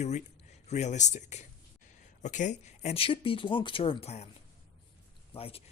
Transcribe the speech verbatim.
re realistic, okay? And should be long-term plan. Like,